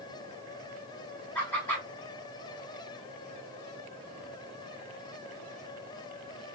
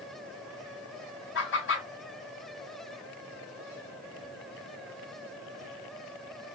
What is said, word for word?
(no speech)